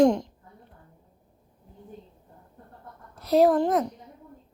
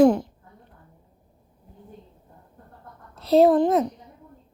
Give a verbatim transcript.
헤어는